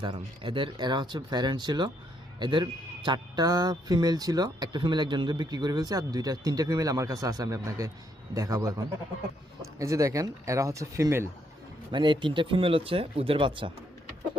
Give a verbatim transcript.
দারুণ। এদের এরা হচ্ছে প্যারেন্টস ছিল, এদের চারটা ফিমেল ছিল, একটা ফিমেল একজনকে বিক্রি করে ফেলছে, আর দুইটা তিনটা ফিমেল আমার কাছে আছে, আমি আপনাকে দেখাবো এখন। এই যে দেখেন এরা হচ্ছে ফিমেল, মানে এই তিনটা ফিমেল হচ্ছে ওদের বাচ্চা।